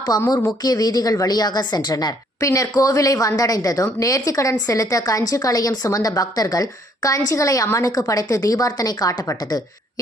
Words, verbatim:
பமூர் முக்கிய வீதிகள் வழியாக சென்றனர். பின்னர் கோவிலை வந்தடைந்ததும் நேர்த்திக்கடன் செலுத்த கஞ்சி கலையம் சுமந்த பக்தர்கள் கஞ்சிகளை அம்மனுக்கு படைத்து தீபார்த்தனை காட்டப்பட்டது.